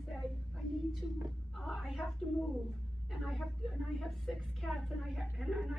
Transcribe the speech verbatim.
say, I need to, uh, I have to move, and I have to, and I have six cats, and I have, and, and I